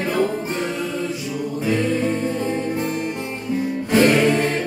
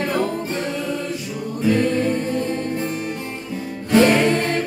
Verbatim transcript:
Longue journée.